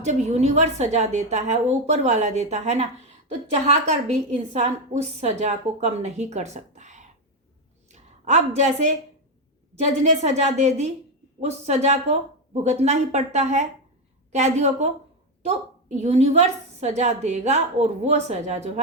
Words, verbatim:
जब यूनिवर्स सजा देता है, वो ऊपर वाला देता है ना, तो चाह कर भी इंसान उस सजा को कम नहीं कर सकता है। अब जैसे जज ने सजा दे दी, उस सजा को भुगतना ही पड़ता है कैदियों को, तो यूनिवर्स सजा देगा और वो सजा जो है